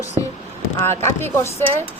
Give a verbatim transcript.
কাকি করছে